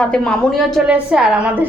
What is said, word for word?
সাথে মামুনিও চলে এসেছে আর আমাদের